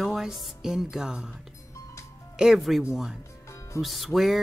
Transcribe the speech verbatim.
Rejoice in God. Everyone who swears